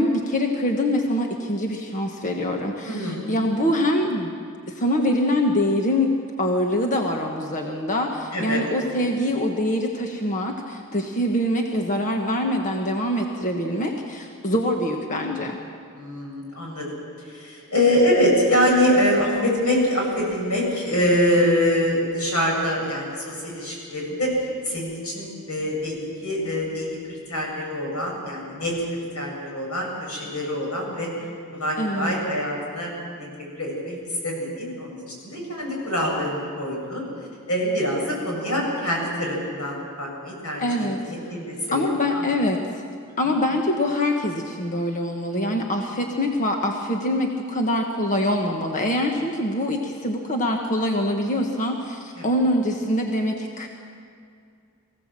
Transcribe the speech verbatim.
Bir kere kırdın ve sana ikinci bir şans veriyorum. Ya bu hem sana verilen değerin ağırlığı da var omuzlarında. Yani o sevgiyi, o değeri taşımak, taşıyabilmek ve zarar vermeden devam ettirebilmek zor bir yük bence. Hımm, anladım. Eee, evet, yani, eee, affetmek, affedilmek, eee, dışarıda, yani, sosyal ilişkilerinde senin için, eee, belli ki, eee, belli kriterleri olan, yani, net kriterleri olan, köşeleri olan ve kolay kolay Evet. hayatına entegre etmek istemediğin, onun için de kendi kurallarını koyduğun, eee, biraz da konuya kendi tarafından bakmayı tercih Evet. ettiğin bir mesele. Ama ben evet. Ama bence bu herkes için böyle olmalı. Yani affetmek ve affedilmek bu kadar kolay olmamalı. Eğer çünkü bu ikisi bu kadar kolay olabiliyorsa onun Evet. öncesinde demek ki